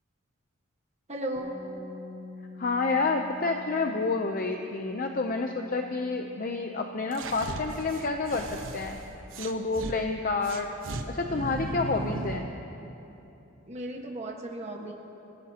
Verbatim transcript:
Hello. हाँ यार, पता है एक्चुअली मैं बोर हो रही थी ना, तो मैंने सोचा कि भाई अपने ना पास टाइम के लिए हम क्या क्या कर सकते हैं। Ludo, playing card. अच्छा, तुम्हारी क्या हॉबीज है? मेरी तो बहुत सारी हॉबी।